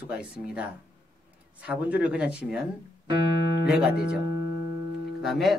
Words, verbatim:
수가 있습니다. 사 번 줄을 그냥 치면 레가 되죠. 그 다음에